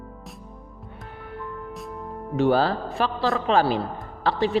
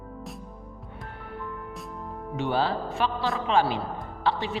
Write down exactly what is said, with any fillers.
Dua. Faktor kelamin. Aktivitas